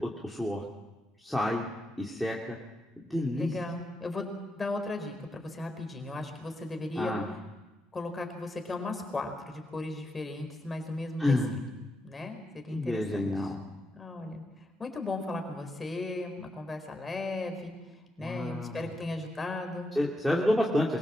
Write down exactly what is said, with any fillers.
o o suor sai e seca. Delícia. Legal. Eu vou dar outra dica para você rapidinho. Eu acho que você deveria Ah. colocar que você quer umas quatro de cores diferentes, mas do mesmo tecido, né, seria Que ideia interessante. genial. Olha, muito bom falar com você, uma conversa leve, né, eu espero Ah. que tenha ajudado. Você você ajudou bastante.